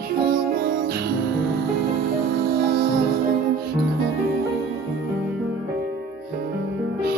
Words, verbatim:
(no speech)